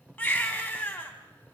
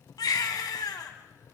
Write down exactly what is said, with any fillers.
(no speech)